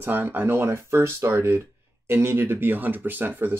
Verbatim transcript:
time. I know when I first started, it needed to be one hundred percent for the